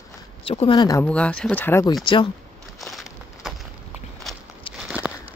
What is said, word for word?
조그마한 나무가 새로 자라고 있죠.